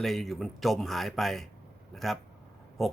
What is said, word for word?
ทะเลอยู่มันจมหายไปนะครับหก